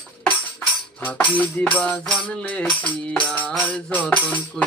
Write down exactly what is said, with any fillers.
ফাঁকি দিবা জানলে কি আর যতন